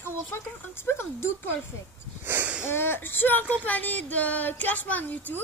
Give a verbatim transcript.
on va faire comme, un petit peu comme Dude Perfect. Euh, je suis en compagnie de Clashman YouTube.